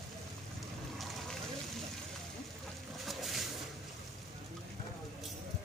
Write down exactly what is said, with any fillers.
(no speech)